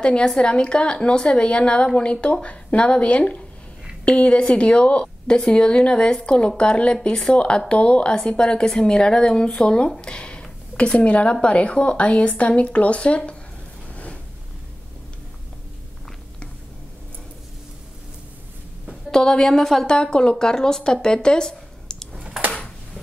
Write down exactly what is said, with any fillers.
Tenía cerámica, no se veía nada bonito, nada bien, y decidió, decidió de una vez colocarle piso a todo, así para que se mirara de un solo, que se mirara parejo. Ahí está mi closet. Todavía me falta colocar los tapetes.